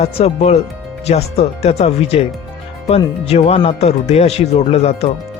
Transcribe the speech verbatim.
त्याचं बळ जास्त, त्याचा विजय. पण जेव्हा नातं हृदयाशी जोडलं जातं